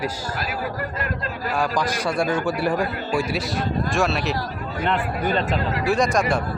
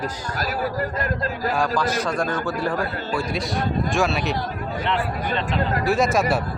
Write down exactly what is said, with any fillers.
পাঁচ হাজারের উপর দিলে হবে পঁয়ত্রিশ। জোয়ান নাকি দুই হাজার চার দাঁত?